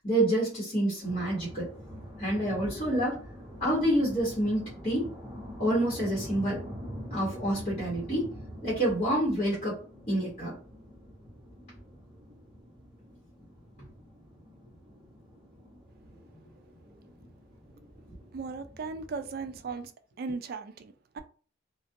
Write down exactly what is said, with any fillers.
They just seems magical. And I also love how they use this mint tea almost as a symbol of hospitality, like a warm welcome in a cup. Moroccan cuisine sounds enchanting.